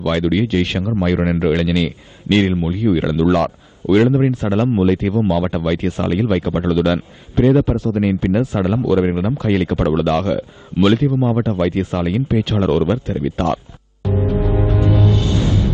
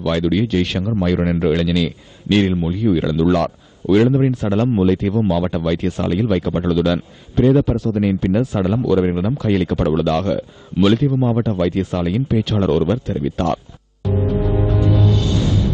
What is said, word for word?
வயதுடைய ஜெய்சங்கர் மயூரன் என்ற இளைஞனே நீரில் மூழ்கி உயிரிழந்துள்ளார். உயிரிழந்தவரின் சடலம் முல்லைத்தீவு மாவட்ட வைத்தியசாலையில் வைக்கப்பட்டுள்ளதுடன் பிரேத பரிசோதனையின் பின்னர் சடலம் உறவினர்களிடம் கையளிக்கப்பட உள்ளதாக முல்லைத்தீவு மாவட்ட வைத்தியசாலையின் பேச்சாளர் ஒருவர் தெரிவித்தார்.